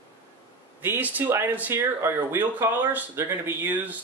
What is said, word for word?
These two items here are your wheel collars. They're going to be used